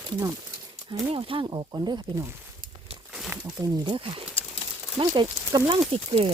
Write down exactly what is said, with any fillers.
พี่น้องหาแนวทางออกก่อนเด้อค่ะพี่น้องออกไปนี่เด้อค่ะมันก็กำลังสิเกิด